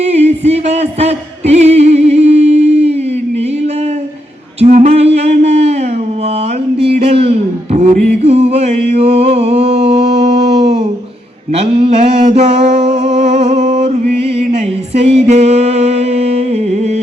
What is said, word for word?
சிவசக்தி நில சுமையன வாழ்ந்திடல் புரிகுவையோ நல்லதோர் வீணை செய்தே